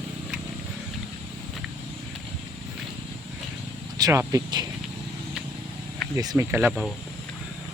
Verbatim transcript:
traffic. This may Kalabaw.